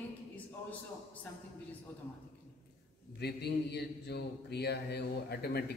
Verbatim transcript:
is also something which is automatic. Breathing ये जो क्रिया है वो ऑटोमेटिक